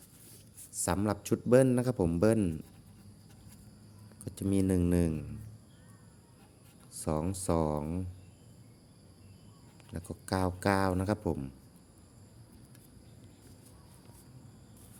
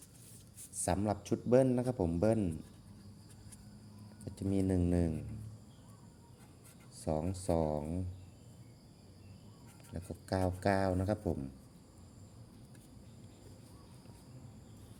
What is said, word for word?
สำหรับชุดเบิ้ลนะครับผมเบิ้ลก็จะมีหนึ่งหนึ่งสองสองแล้วก็เก้าเก้านะครับผม